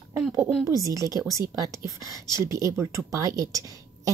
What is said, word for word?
umbuzile ke uSiphat if she'll be able to buy it.